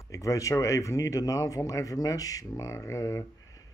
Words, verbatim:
Ik weet zo even niet de naam van F M S, maar uh,